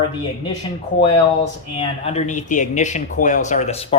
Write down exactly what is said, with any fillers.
are the ignition coils, and underneath the ignition coils are the spark